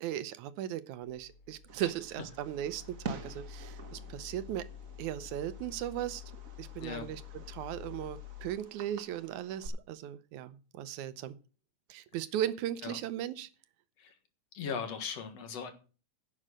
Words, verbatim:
Ey, ich arbeite gar nicht. Ich das ist erst am nächsten Tag. Also, das passiert mir eher selten so was. Ich bin Ja. eigentlich total immer pünktlich und alles. Also, ja, war seltsam. Bist du ein Ja. pünktlicher Mensch? Ja, doch schon. Also